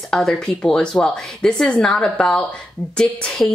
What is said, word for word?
other people as well. This is not about dictating